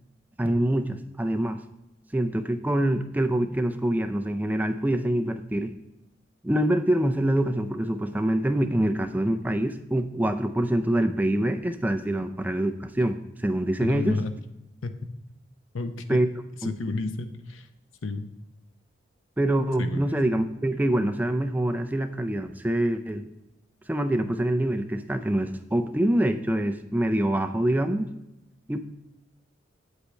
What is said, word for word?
Hay muchas. Además, siento que, con, que, el, gobi- que los gobiernos en general pudiesen invertir, no invertir más en la educación, porque supuestamente en, mi- en el caso de mi país, un cuatro por ciento del P I B está destinado para la educación, según dicen Mi ellos, madre. Ok, pero, según dicen. Según. pero no Según. sé, digamos que, que igual no se dan mejoras y la calidad se, se mantiene pues en el nivel que está, que no es óptimo, de hecho es medio bajo, digamos, y